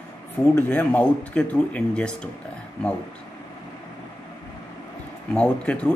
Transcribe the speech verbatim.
food जो है mouth के थ्रू इंजेस्ट होता है, माउथ माउथ के थ्रू